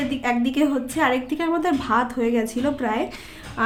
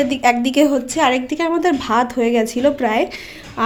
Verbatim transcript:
একদিকে হচ্ছে, আরেকদিকে আমাদের ভাত হয়ে গেছিলো প্রায়।